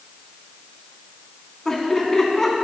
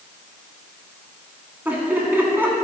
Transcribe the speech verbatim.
(no speech)